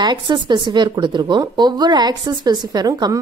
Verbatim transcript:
Access specifier கொடுத்திருக்கோம். ஒவ்வொரு access ஸ்பெசிஃபையரும்